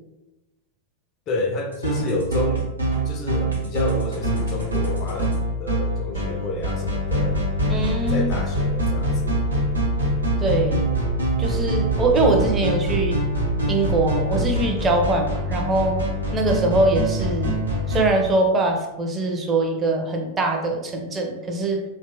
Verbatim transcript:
对，他就是有中就是比较多就是中国华人的同学会啊什么的，在大学这样子。对，就是我因为我之前有去英国，我是去交换嘛，然后那个时候也是，虽然说 Bath 不是说一个很大的城镇，可是